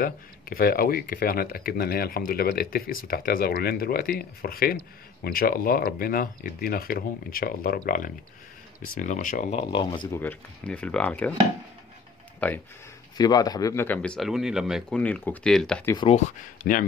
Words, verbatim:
كفايه قوي، كفايه احنا اتاكدنا ان هي الحمد لله بدات تفقس وتحتها زغلولين دلوقتي فرخين، وان شاء الله ربنا يدينا خيرهم ان شاء الله رب العالمين. بسم الله ما شاء الله، اللهم زد وبارك. نقفل بقى على كده. طيب في بعض حبايبنا كان بيسالوني لما يكون الكوكتيل تحتيه فروخ نعمل